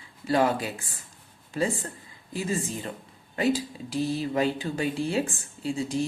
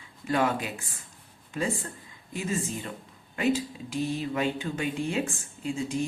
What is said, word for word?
log x plus this zero, right? dy two by dx, this d